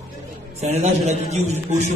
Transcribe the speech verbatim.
Seine nascita di Giusy